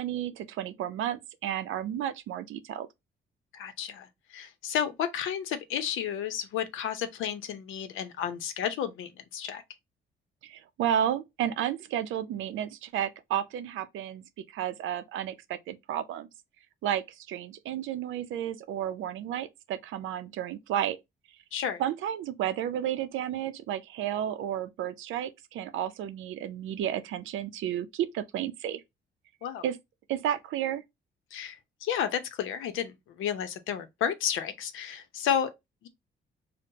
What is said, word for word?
twenty to twenty-four months and are much more detailed. Gotcha. So, what kinds of issues would cause a plane to need an unscheduled maintenance check? Well, an unscheduled maintenance check often happens because of unexpected problems, like strange engine noises or warning lights that come on during flight. Sure. Sometimes weather-related damage, like hail or bird strikes, can also need immediate attention to keep the plane safe. Whoa. Is is that clear? Yeah, that's clear. I didn't realize that there were bird strikes. So,